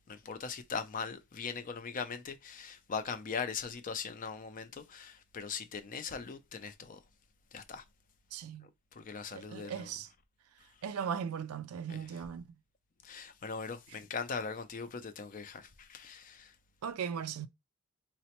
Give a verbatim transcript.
No importa si estás mal, bien económicamente, va a cambiar esa situación en algún momento, pero si tenés salud, tenés todo. Ya está. Sí. Porque la salud es... Es, es lo más importante, eh. definitivamente. Bueno, Vero, me encanta hablar contigo, pero te tengo que dejar. Ok, Marcel.